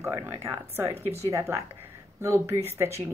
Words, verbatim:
go and work out. So it gives you that like little boost that you need.